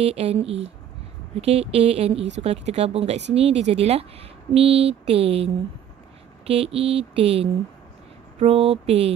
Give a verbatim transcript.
N E. Okay, A N E. So kalau kita gabung kat sini, dia jadilah methane. Okay, ethane, propane.